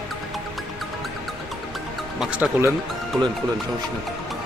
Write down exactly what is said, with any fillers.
মাস্কটা খুলেন খুলেন খুলেন সমস্যা নেই।